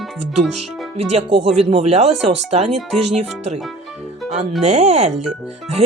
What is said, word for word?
в душ, від якого відмовлялася останні тижнів три. А Неллі